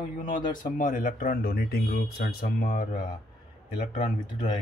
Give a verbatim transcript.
You know that some are electron donating groups and some are uh, electron withdrawing.